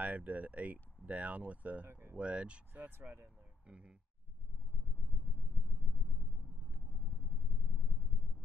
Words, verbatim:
Five to eight down with the okay. wedge. So that's right in there. Mm-hmm.